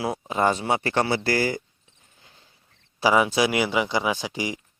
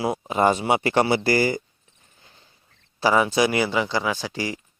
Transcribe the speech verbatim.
राजमा पिकामध्ये तणांचं नियंत्रण करण्यासाठी